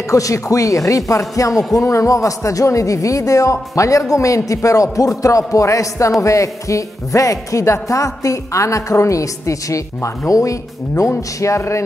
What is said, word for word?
Eccoci qui, ripartiamo con una nuova stagione di video, ma gli argomenti però purtroppo restano vecchi, vecchi, datati, anacronistici, ma noi non ci arrendiamo.